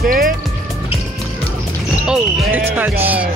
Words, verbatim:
Spin. Oh, there we go.